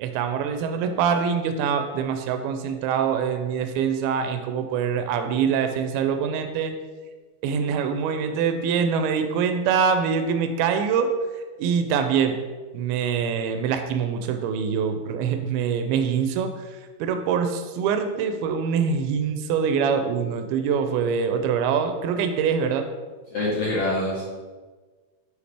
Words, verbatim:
Estábamos realizando el sparring, yo estaba demasiado concentrado en mi defensa, en cómo poder abrir la defensa del oponente. En algún movimiento de pie no me di cuenta, medio que me caigo y también me, me lastimo mucho el tobillo, me, me esguinzo, pero por suerte fue un esguinzo de grado uno. El tuyo fue de otro grado, creo que hay tres, ¿verdad? Sí, hay tres grados.